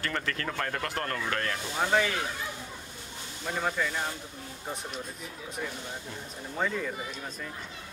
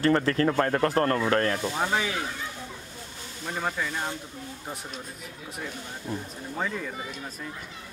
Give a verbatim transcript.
टिममा देखिन पाइदा कस्तो अनुभव रह्यो यहाँको उहाँलाई मैले मात्रै हैन आम दर्शकहरुले कसरी हेर्नु भएको छैन मैले हेर्दाखेरिमा चाहिँ